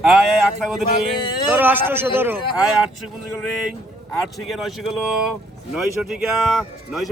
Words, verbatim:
আয় আটশো ধরো আটশো ধরো আয় আটশো পঞ্চাশ গেল রে আটশো কে নয়শো গেল নয়শো টিকা নয়শো